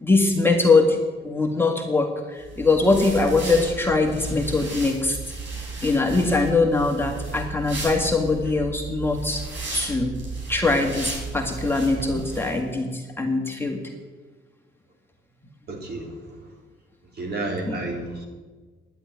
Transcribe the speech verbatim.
this method would not work. Because what if I wanted to try this method next? You know, at least I know now that I can advise somebody else not to try this particular method that I did and it failed. Okay. Okay, now I, I